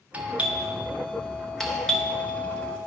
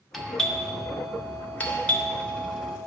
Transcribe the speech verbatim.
(no speech)